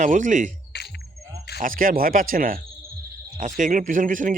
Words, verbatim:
বুঝলি, আজকে আর ভয় পাচ্ছে না। আজকে এগুলো পিছন পিছন